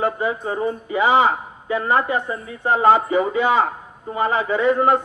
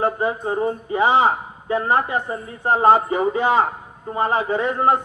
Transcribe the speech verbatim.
उपलब्ध करून द्या, त्यांना त्या संधीचा लाभ घेऊ द्या. तुम्हाला गरज नसेल